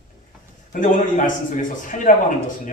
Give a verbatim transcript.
근데 오늘 이 말씀 속에서 산이라고 하는 것은요,